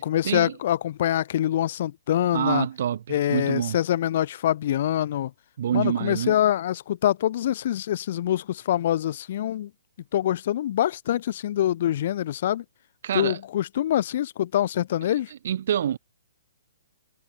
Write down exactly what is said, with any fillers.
Comecei a Tem. a acompanhar aquele Luan Ah, Santana, top. Muito eh, bom. César Menotti e Fabiano. Bom Mano, eu demais, comecei viu? a, a escutar todos esses, esses músicos famosos assim, um- e tô gostando bastante assim do, do gênero, sabe? Tu Cara, costuma assim escutar um sertanejo? então,